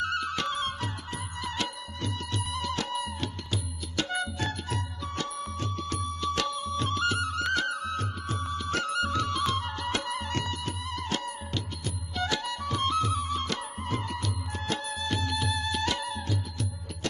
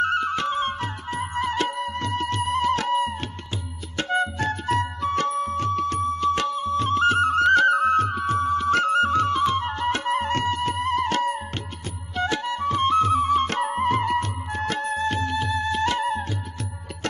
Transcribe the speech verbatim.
(no speech)